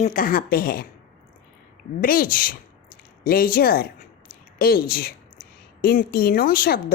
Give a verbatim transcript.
कहाँ पे है? ब्रिज, लेजर, एज, इन तीनों शब्दों